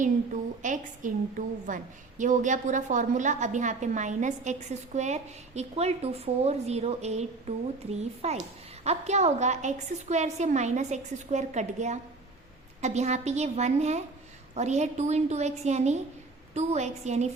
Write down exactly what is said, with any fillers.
Into x into one, ये हो गया पूरा फॉर्मूला। अब यहाँ पे minus x square equal to four zero eight to three five. अब क्या होगा, एक्स स्क्वायर से माइनस एक्स स्क्वायर कट गया। अब यहाँ पे ये वन है और ये है टू इंटू एक्स यानी टू एक्स यानी